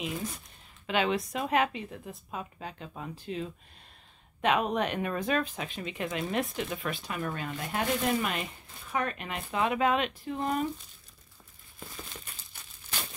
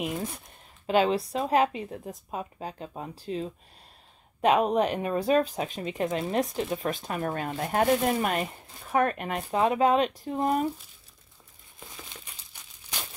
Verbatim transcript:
names, but I was so happy that this popped back up onto the outlet in the reserve section because I missed it the first time around. I had it in my cart and I thought about it too long.